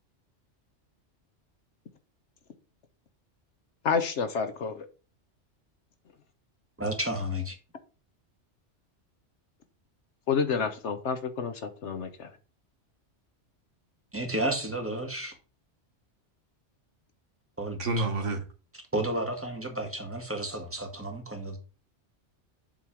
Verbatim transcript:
هشت نفر کاوه. بچه همگی خود درختانفر فکر کنم ثبت نام نکرده. نیتی هستی داداش؟ جون آره خدا برات هم اینجا بک چنل فرستادم، ثبت نام میکنی داد.